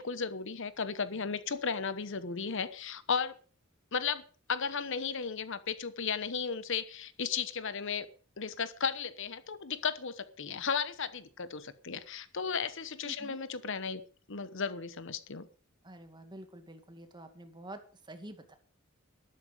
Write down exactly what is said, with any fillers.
बिल्कुल ज़रूरी है, कभी-कभी हमें चुप रहना भी ज़रूरी है और मतलब अगर हम नहीं रहेंगे वहाँ पे चुप या नहीं उनसे इस चीज़ के बारे में डिस्कस कर लेते हैं तो दिक्कत हो सकती है, हमारे साथ ही दिक्कत हो सकती है। तो ऐसे हुँ, सिचुएशन में हुँ। मैं चुप रहना ही म ज़रूरी समझती हूँ। अरे वाह! बिल्कुल, बिल्कुल, ये तो आपने बहुत सही बताया।